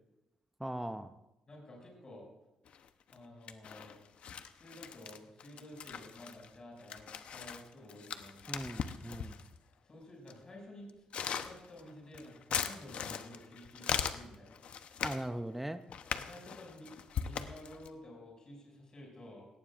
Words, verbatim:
ああ。なんか結構、あのー、シードとシードっていうなんかジャーって使う人が多いと思うんですけど、うんうん、そうするとなんか最初に使ったお店でなんかほとんどのお店を切り替えるみたいな。あ、なるほどね。